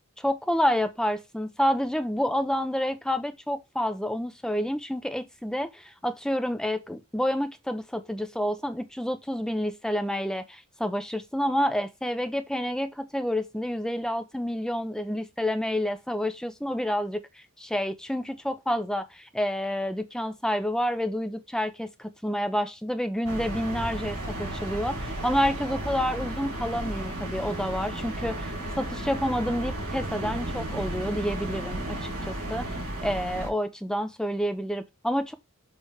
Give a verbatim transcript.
Çok kolay yaparsın. Sadece bu alanda rekabet çok fazla. Onu söyleyeyim. Çünkü Etsy'de atıyorum e, boyama kitabı satıcısı olsan üç yüz otuz bin listelemeyle savaşırsın ama e, S V G, P N G kategorisinde yüz elli altı milyon e, listelemeyle savaşıyorsun. O birazcık şey. Çünkü çok fazla e, dükkan sahibi var ve duydukça herkes katılmaya başladı ve günde binlerce hesap açılıyor. Ama herkes o kadar uzun kalamıyor tabii, o da var. Çünkü satış yapamadım deyip pes eden çok oluyor diyebilirim açıkçası. Ee, o açıdan söyleyebilirim. Ama çok